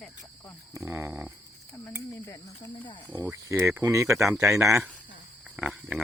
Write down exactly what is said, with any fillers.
แบตก่อนอ๋อถ้ามันไม่มีแบตมันก็ไม่ได้โอเคพรุ่งนี้ก็ตามใจนะอ่ะอย่าง